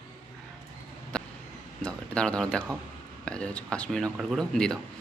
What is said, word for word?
দাও এটা দাঁড়াও দাঁড়াও দেখাও হচ্ছে কাশ্মীরি লঙ্কার গুঁড়ো দিয়ে দাও।